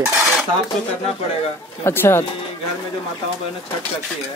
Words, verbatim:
साफ तो करना पड़ेगा। अच्छा, घर में जो माताओं बहनें छठ करती है